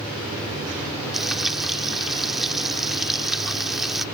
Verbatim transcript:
(no speech)